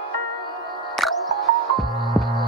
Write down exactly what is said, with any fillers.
(no speech)